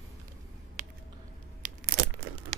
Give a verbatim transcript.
(no speech)